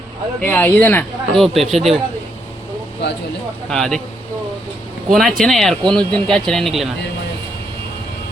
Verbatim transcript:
ए आई दे ना तो पेप्सी दे हाँ दे कौन अच्छे ना यार कौन उस दिन क्या अच्छे नहीं निकले ना